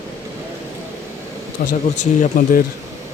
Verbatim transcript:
আশা করছি আপনাদের